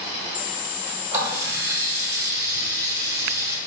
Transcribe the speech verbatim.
(no speech)